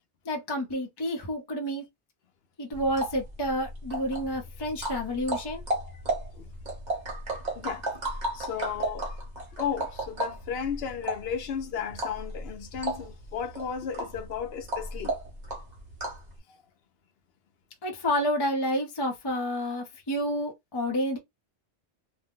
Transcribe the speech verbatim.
That completely hooked me. It was set uh, during a French Revolution. Yeah. So, oh, so the French and Revelations that sound instance. What was is about especially? It followed the lives of a few ordinary,